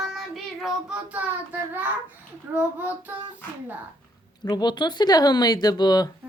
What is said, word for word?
Bana bir robot aldıran robotun silahı. Robotun silahı mıydı bu?